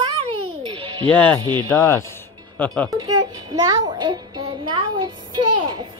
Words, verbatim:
funny. Yeah, he does. Now, it, uh, now it's sad.